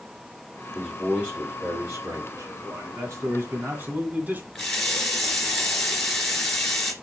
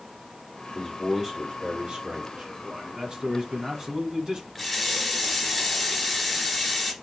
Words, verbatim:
His voice was very strange. Right, that story's been absolutely dis-